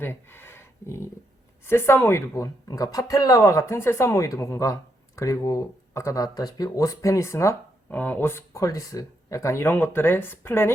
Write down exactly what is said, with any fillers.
이 세사모이드 본, 그러니까 파텔라와 같은 세사모이드 본과 그리고 아까 나왔다시피 오스페니스나 어, 오스컬디스 약간 이런 것들의 스플레닉